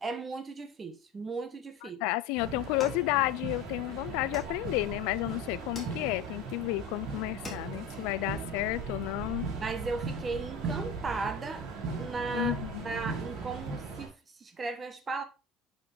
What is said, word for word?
É muito difícil, muito difícil. Assim, eu tenho curiosidade, eu tenho vontade de aprender, né? Mas eu não sei como que é, tem que ver quando começar, né? Se vai dar certo ou não. Mas eu fiquei encantada na, hum. na, em como se, se escreve as palavras.